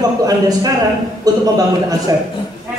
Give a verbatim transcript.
waktu Anda sekarang untuk membangun aset.